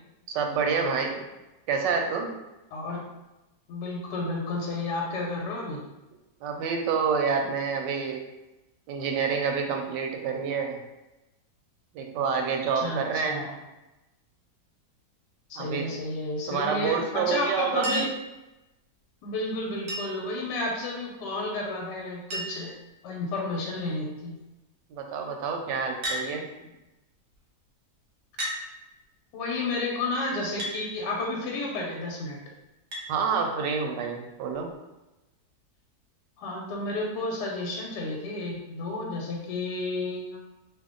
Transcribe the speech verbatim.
सब बढ़िया भाई। कैसा है तू? और बिल्कुल बिल्कुल सही। आप क्या कर रहे हो अभी? अभी तो यार मैं अभी इंजीनियरिंग अभी कंप्लीट करी है। देखो आगे अच्छा जॉब कर रहे अच्छा। हैं सही अभी। है सही है तुम्हारा सही है। कोर्स तो हो अच्छा गया होगा? मुझे बिल्कुल बिल्कुल वही मैं आपसे अभी कॉल कर रहा था, like, कुछ इंफॉर्मेशन लेनी थी। बताओ बताओ क्या हेल्प चाहिए। वही मेरे को ना, जैसे कि आप अभी फ्री हो पहले दस मिनट? हाँ हाँ फ्री हूँ भाई, बोलो। हाँ, तो मेरे को सजेशन चाहिए थी एक दो, जैसे कि